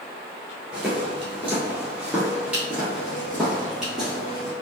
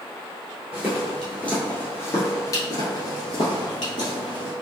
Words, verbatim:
(no speech)